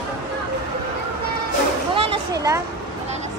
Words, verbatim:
Wala na sila? Wala na sila.